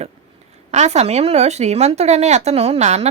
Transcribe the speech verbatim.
ఆ సమయంలో శ్రీమంతుడనే అతను నాన్న